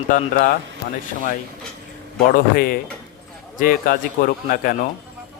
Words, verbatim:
সন্তানরা অনেক সময় বড় হয়ে যে কাজই করুক না কেন